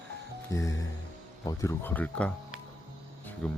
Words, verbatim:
예, 어디로 걸을까? 지금